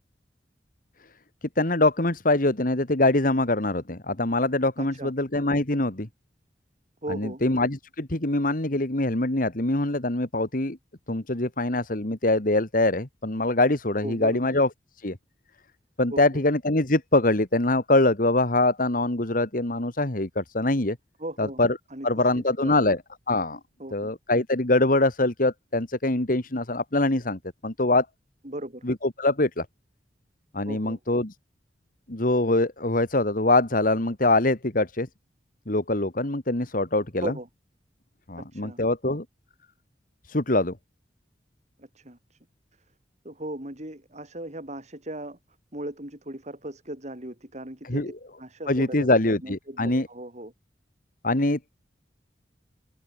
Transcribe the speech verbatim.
की त्यांना डॉक्युमेंट्स पाहिजे होते, नाहीतर ते गाडी जमा करणार होते. आता मला त्या अच्छा. डॉक्युमेंट्सबद्दल काही माहिती नव्हती. हो, आणि हो. ते माझी चुकी ठीक आहे, मी मान्य केली की मी हेल्मेट नाही घातली. मी म्हटलं त्यांना, "मी पावती तुमचं जे फाईन असेल मी त्या द्यायला तयार आहे. पण मला गाडी सोडा. हो, ही गाडी बरोबर. माझ्या ऑफिसची आहे." पण हो, त्या हो. ठिकाणी त्यांनी जिद पकडली. त्यांना कळलं की बाबा हा आता नॉन गुजरातीयन माणूस आहे, इकडचा नाहीये. हो, तर हो. पर आणि दुसऱ्याची परप्रांतातून गाडी. आलाय. हां, हो, तर हो. काहीतरी गडबड असेल किंवा त्यांचं काही इंटेन्शन असेल आपल्याला नाही सांगता येत. पण तो वाद बरोबर. विकोपाला पेटला. हो, आणि मग हो. तो जो व्हाय व्हायचा होता तो वाद झाला आणि मग ते आले तिकडचेच लोकल लोक आणि मग त्यांनी सॉर्ट आउट हो, केलं. हो. हां, मग अच्छा. तेव्हा तो सुटला तो. अच्छा, अच्छा. हो, म्हणजे असं ह्या भाषेच्या मुळे तुमची थोडीफार फसगत झाली होती. कारण की ही ते भाषा फजिती सोडायला झाली तयार होती नव्हते. आणि बरोबर. हो, हो. आणि